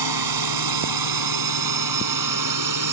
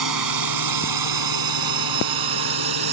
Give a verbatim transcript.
(no speech)